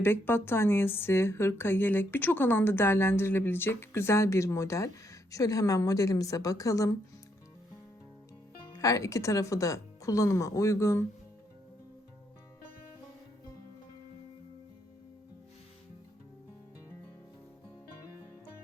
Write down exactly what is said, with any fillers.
bebek battaniyesi, hırka, yelek birçok alanda değerlendirilebilecek güzel bir model. Şöyle hemen modelimize bakalım. Her iki tarafı da kullanıma uygun.